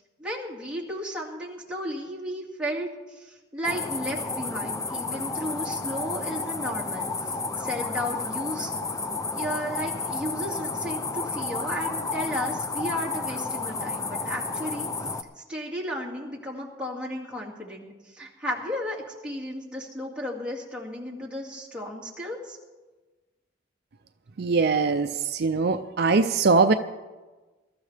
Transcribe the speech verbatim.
When we do something slowly, we felt like left behind, even through slow is the normal. Self doubt use yeah, like uses it to fear and tell us we are the wasting the time. But actually, steady learning become a permanent confident. Have you ever experienced the slow progress turning into the strong skills? Yes, you know, I saw